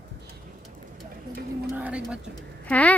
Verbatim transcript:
হ্যাঁ